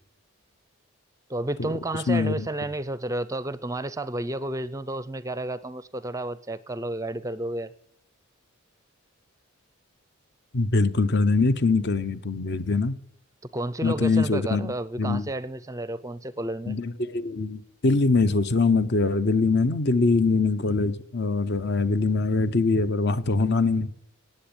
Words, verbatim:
तो अभी तुम तो कहाँ से उसमें एडमिशन लेने की सोच रहे हो? तो अगर तुम्हारे साथ भैया को भेज दूं तो उसमें क्या रहेगा, तुम उसको थोड़ा बहुत चेक कर लोगे, गाइड कर दोगे यार। बिल्कुल कर देंगे, क्यों नहीं करेंगे, तुम भेज देना। तो कौन सी मैं तो यही लोकेशन पे सोच कर रहा रहे हो? अभी कहाँ से हूँ, एडमिशन ले रहे हो, कौन से कॉलेज में? दिल्ली, दिल्ली में ही सोच रहा हूँ मैं तो यार। दिल्ली में ना, दिल्ली इंजीनियरिंग कॉलेज, और अ, दिल्ली में आई आई टी भी है, पर वहाँ तो होना नहीं है।